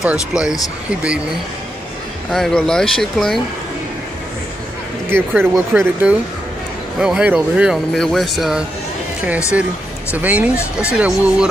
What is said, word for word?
First place, he beat me. I ain't gonna lie, shit clean. Give credit what credit due. We don't hate over here on the Midwest side. Kansas City. Savini's. Let's see that Woodwood.